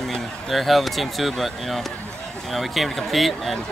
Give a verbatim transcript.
I mean, they're a hell of a team too, but you know, you know, we came to compete and